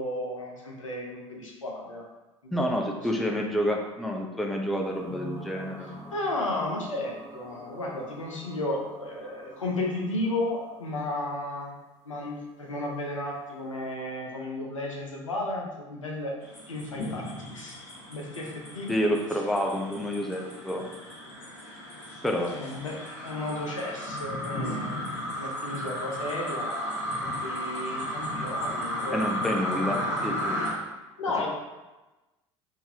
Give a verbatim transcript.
sempre comunque di squadra? No, no, se tu ci hai mai gioca no, tu hai mai giocato a roba del genere. Ah, certo, guarda, ti consiglio, eh, competitivo, ma, ma per non avvelenarti come, come League of Legends e Valorant, un bel Teamfight Tactics, bel T F T. Sì, l'ho provato, un po' noiosetto, però. però. È un bel è un autochess, un'attività seria, quindi campioni. E non fai nulla, sì, sì. No,